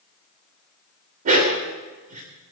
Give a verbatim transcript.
(no speech)